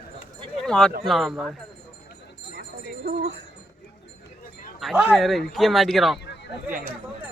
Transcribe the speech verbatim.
மாட்டலாம் அடிக்க விற்க மாட்டேங்கிறோம்.